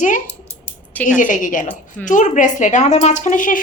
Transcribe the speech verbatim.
যে এই যে লেগে গেল চুর ব্রেসলেট আমাদের মাঝখানে শেষ